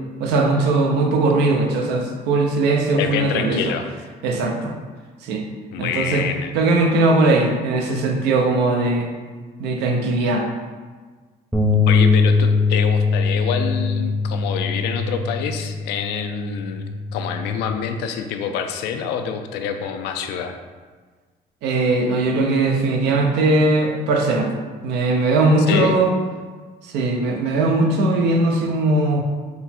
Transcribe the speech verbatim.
O sea, mucho, muy poco ruido, mucho, o sea, full silencio, Es full bien tranquilo. naturaleza. Exacto, sí. Entonces, Bueno. creo que me inclino por ahí, en ese sentido como de, de tranquilidad. Oye, pero ¿tú te gustaría igual como vivir en otro país, en como el mismo ambiente así tipo parcela, o te gustaría como más ciudad? Eh, no, yo creo que definitivamente parcero. Me, me veo ¿En serio? mucho, sí, me, me veo mucho viviendo así como